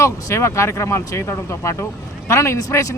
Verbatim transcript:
సేవా కార్యక్రమాలు చేయడంతో పాటు తనను ఇన్స్పిరేషన్